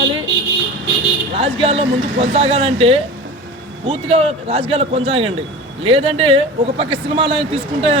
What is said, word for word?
రాజకీయాల్లో ముందు కొనసాగాలంటే పూర్తిగా రాజకీయాల్లో కొనసాగండి, లేదంటే ఒక పక్క సినిమాలు ఆయన తీసుకుంటే